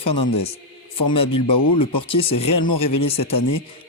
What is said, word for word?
Fernández. Formé à Bilbao, le portier s'est réellement révélé cette année